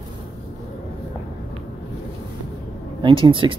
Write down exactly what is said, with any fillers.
nineteen sixty